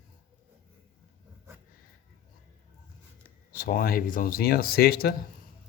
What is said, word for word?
Só uma revisãozinha. Sexta,